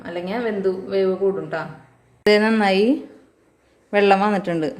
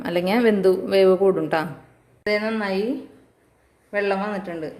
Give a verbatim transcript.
അല്ലെങ്കിൽ വെന്തു വേവ് കൂടും കേട്ടോ. ഇത് നന്നായി വെള്ളം വന്നിട്ടുണ്ട്.